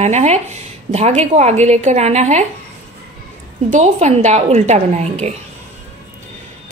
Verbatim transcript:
आना है, धागे को आगे लेकर आना है, दो फंदा उल्टा बनाएंगे।